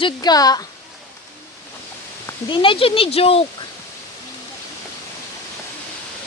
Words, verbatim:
Jud ka. Hindi na jud ni joke.